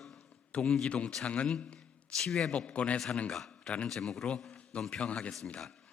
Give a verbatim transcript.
동기동창은 치외법권에 사는가? 라는 제목으로 논평하겠습니다.